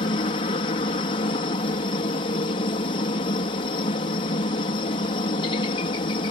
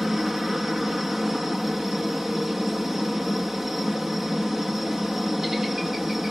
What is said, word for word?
(no speech)